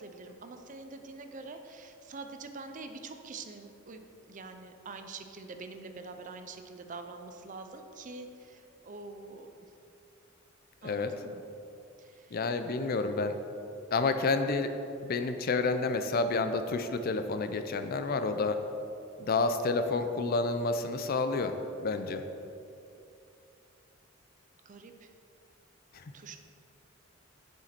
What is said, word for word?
edebilirim. Ama senin dediğine göre sadece ben değil, birçok kişinin yani aynı şekilde benimle beraber aynı şekilde davranması lazım ki o Evet. anlatayım. Yani bilmiyorum ben. Ama kendi benim çevremde mesela bir anda tuşlu telefona geçenler var. O da daha az telefon kullanılmasını sağlıyor bence. Garip. Tuş